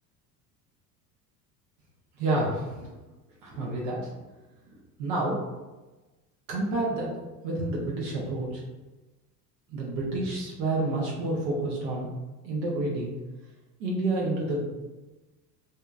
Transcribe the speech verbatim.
Yeah, I agree that. Now, compare that within the British approach. The British were much more focused on integrating India into the